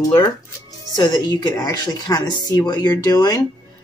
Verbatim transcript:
ruler so that you can actually kind of see what you're doing.